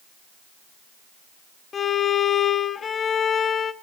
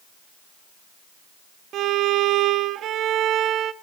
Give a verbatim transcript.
(no speech)